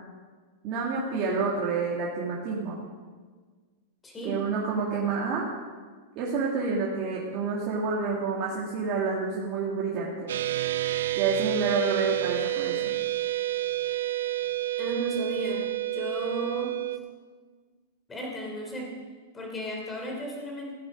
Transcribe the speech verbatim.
No miopía, lo otro, el astigmatismo. Sí. Que uno como que más, ajá, yo solo estoy viendo que uno se vuelve como más sensible a las luces muy brillantes. Y a veces me da dolor de cabeza por eso. Ah, no sabía. Yo... Verte, no sé. Porque hasta ahora yo solamente